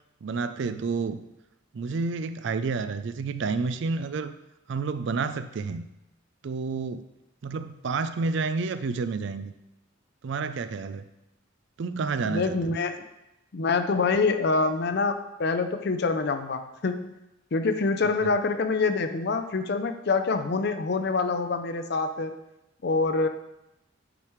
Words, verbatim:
बनाते तो मुझे एक आइडिया आ रहा है, जैसे कि टाइम मशीन अगर हम लोग बना सकते हैं तो मतलब पास्ट में जाएंगे या फ्यूचर में जाएंगे? तुम्हारा क्या ख्याल है? तुम कहाँ जाना देख चाहते हो? मैं मैं तो भाई अ, मैं ना पहले तो फ्यूचर में जाऊंगा क्योंकि फ्यूचर में अच्छा। जा करके मैं ये देखूंगा फ्यूचर में क्या क्या होने होने वाला होगा मेरे साथ। और